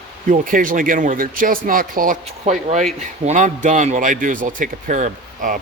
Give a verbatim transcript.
You'll occasionally get them where they're just not clocked quite right. When I'm done, what I do is I'll take a pair of uh,